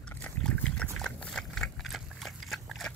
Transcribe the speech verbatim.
(no speech)